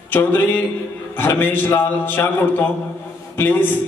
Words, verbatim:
चौधरी हरमेश लाल शाहकोट तो प्लीज